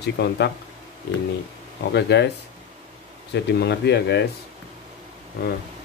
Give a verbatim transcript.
si kontak ini. Oke guys, bisa dimengerti ya guys. Nah.